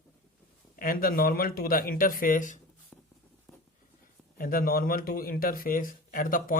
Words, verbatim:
and the normal to the interface and the normal to interface at the point